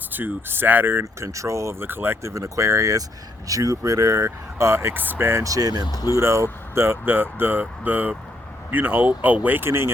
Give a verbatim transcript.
to Saturn, control of the collective in Aquarius, Jupiter, uh, expansion, and Pluto, the the the the you know awakening